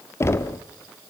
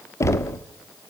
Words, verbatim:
(no speech)